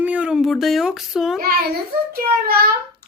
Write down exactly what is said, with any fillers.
Bilmiyorum, burada yoksun. Ya nasıl tutuyorum?